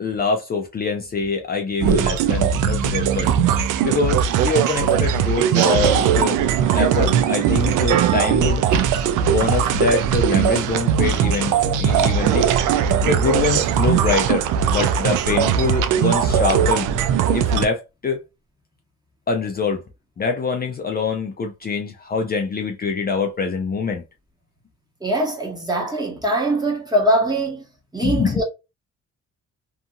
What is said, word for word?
laugh softly and say, I gave you less than what's effort. Because we often expect great uh, effort. I think uh, time would warn us that the memories don't fade even, evenly. The good ones glow brighter, but the painful ones sharpen if left uh, unresolved. That warnings alone could change how gently we treated our present moment. Yes, exactly. Time would probably lean closer